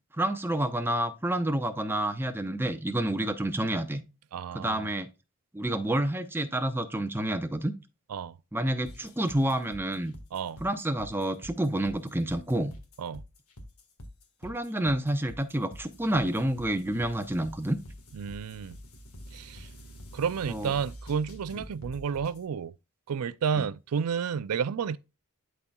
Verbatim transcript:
프랑스로 가거나 폴란드로 가거나 해야 되는데 이거는 우리가 좀 정해야 돼. 그 아, 다음에 우리가 뭘 할지에 따라서 좀 정해야 되거든. 어, 만약에 축구 좋아하면은 어, 프랑스 가서 축구 보는 것도 괜찮고 어, 폴란드는 사실 딱히 막 축구나 이런 거에 유명하진 않거든. 음. 그러면 어, 일단 그건 좀 더 생각해 보는 걸로 하고, 그러면 음, 일단 돈은 내가 한 번에